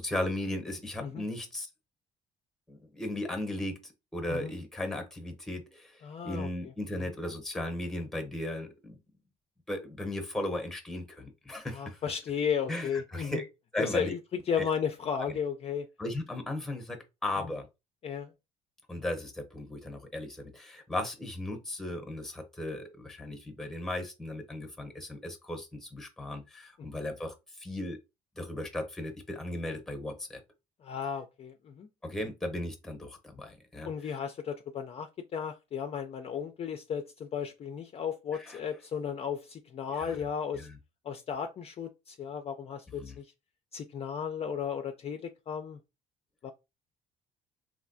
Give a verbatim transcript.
Soziale Medien ist ich habe Mhm. nichts irgendwie angelegt oder Mhm. i keine Aktivität Ah, in okay. Mhm. Internet oder sozialen Medien, bei der bei bei mir Follower entstehen könnten. Ah, verstehe, okay. Mhm. Das erübrigt ja meine Frage, okay. Aber ich habe am Anfang gesagt: Mhm. „Aber“ Ja. und das ist der Punkt, wo ich dann auch ehrlich sein will. Was ich nutze und das hatte wahrscheinlich wie bei den meisten damit angefangen, SMS-Kosten zu besparen und Mhm. weil einfach viel darüber stattfindet. Ich bin angemeldet bei WhatsApp. Ah, okay. Mhm. Okay, da bin ich dann doch dabei, ja. Und wie hast du da drüber nachgedacht? Ja, mein mein Onkel ist da jetzt zum Beispiel nicht auf WhatsApp, sondern auf Signal, Ja, ja, aus ja. aus Datenschutz, ja. Warum hast du jetzt Mhm. nicht Signal oder oder Telegram? Wa